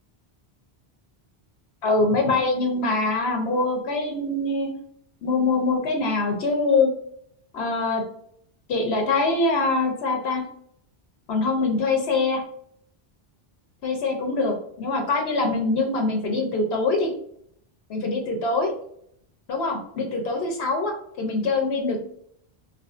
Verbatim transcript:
Ừ, máy bay nhưng mà mua cái mua mua mua cái nào chứ? Ờ, chị lại thấy uh, sao ta, còn không mình thuê xe, thuê xe cũng được, nhưng mà coi như là mình, nhưng mà mình phải đi từ tối đi, mình phải đi từ tối, đúng không? Đi từ tối thứ sáu á thì mình chơi nguyên được.